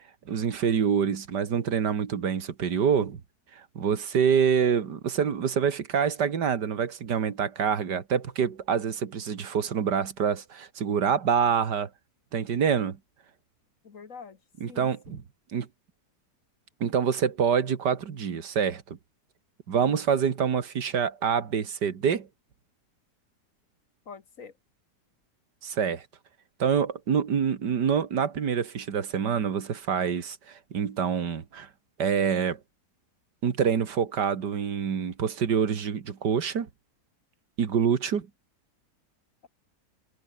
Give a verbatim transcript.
os inferiores, mas não treinar muito bem o superior, você, você, você vai ficar estagnada, não vai conseguir aumentar a carga, até porque às vezes você precisa de força no braço para segurar a barra, tá entendendo? É verdade. Sim, Então, sim. en- então você pode quatro dias, certo? Vamos fazer então uma ficha A, B, C, D? Pode ser. Certo. Então, eu- no- no- na primeira ficha da semana, você faz, então, é, um treino focado em posteriores de, de coxa e glúteo.